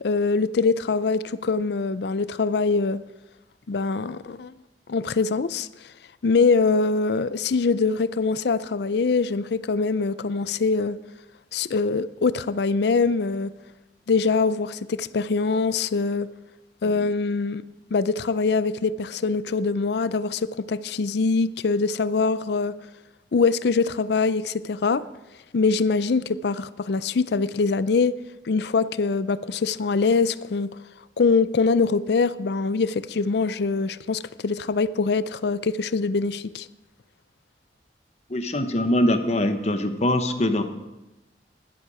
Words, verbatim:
euh, le télétravail, tout comme euh, ben, le travail euh, ben, en présence. Mais euh, si je devrais commencer à travailler, j'aimerais quand même euh, commencer euh, s- euh, au travail même, euh, déjà avoir cette expérience euh, euh, bah, de travailler avec les personnes autour de moi, d'avoir ce contact physique, euh, de savoir euh, où est-ce que je travaille, et cetera. Mais j'imagine que par, par la suite, avec les années, une fois que bah, qu'on se sent à l'aise, qu'on qu'on qu'on a nos repères, ben oui, effectivement, je, je pense que le télétravail pourrait être euh, quelque chose de bénéfique. Oui, je suis entièrement d'accord avec toi. Je pense que dans